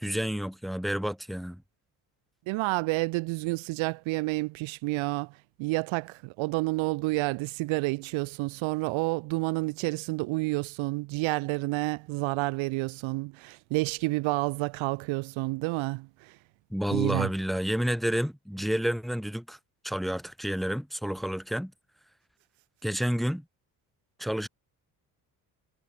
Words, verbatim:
Düzen yok ya, berbat ya. Değil mi abi? Evde düzgün sıcak bir yemeğin pişmiyor. Yatak odanın olduğu yerde sigara içiyorsun. Sonra o dumanın içerisinde uyuyorsun. Ciğerlerine zarar veriyorsun. Leş gibi bir ağızla kalkıyorsun, değil mi? Vallahi İğrenç. billahi yemin ederim ciğerlerimden düdük çalıyor artık ciğerlerim soluk alırken. Geçen gün